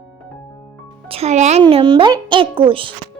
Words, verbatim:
ছড়া নম্বর একুশ।